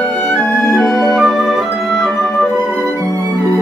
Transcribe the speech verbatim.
(no speech)